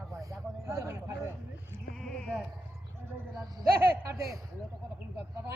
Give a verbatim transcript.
দে দে